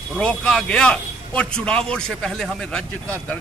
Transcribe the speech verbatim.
रोका गया और चुनावों से पहले हमें राज्य का